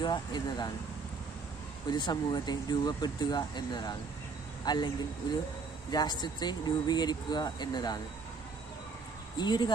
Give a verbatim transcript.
എന്നതാണ് ഒരു സമൂഹത്തെ രൂപപ്പെടുത്തുക എന്നതാണ്, അല്ലെങ്കിൽ ഒരു രാഷ്ട്രത്തെ രൂപീകരിക്കുക എന്നതാണ്. ഈ ഒരു